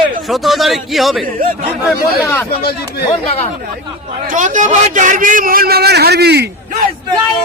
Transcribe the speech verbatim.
সতেরো তারিখ কি হবে? যতবার ডারবি মোহনবাগান হারবি।